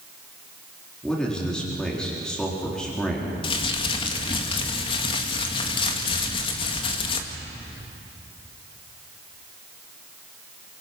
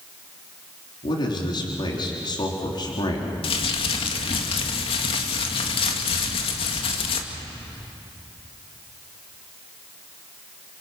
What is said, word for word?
What is this place, Sulphur Spring?